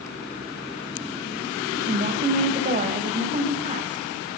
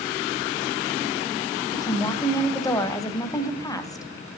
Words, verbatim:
I'm walking out of the door as if nothing had passed.